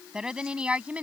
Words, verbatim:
Better than any argument.